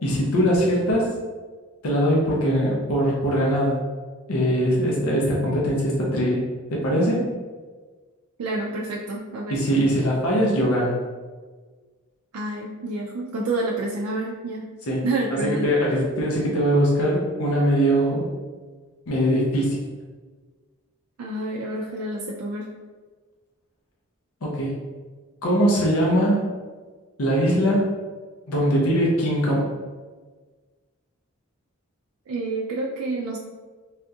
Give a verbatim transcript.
Y si tú la aciertas, te la doy porque, por, por ganada eh, esta, esta competencia, esta trivia. ¿Te parece? Claro, perfecto. A Y ver. si, y si la fallas, yo gano. Ay, viejo. Con toda la presión. A ver, ya. Sí. Dale, Así que, dale. te, así que te voy a buscar una medio, medio difícil. Ay, a ver, ojalá la sepa. A ver. Ok. ¿Cómo se llama la isla donde vive King Kong? Eh, creo que nos